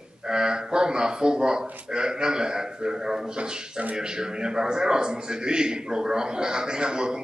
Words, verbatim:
Koromnál fogva nem lehet Erasmus személyes élményem, bár az Erasmus egy régi program, tehát még nem voltunk